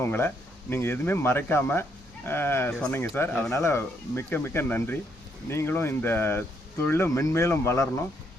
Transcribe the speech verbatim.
உங்களை நீங்கள் எதுவுமே மறைக்காமல் சொன்னீங்க சார். அதனால் மிக்க மிக்க நன்றி. நீங்களும் இந்த தொழிலும் மென்மேலும் வளரணும்.